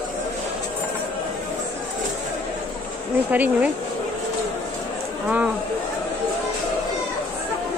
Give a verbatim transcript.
Ven, cariño, ven. Ah.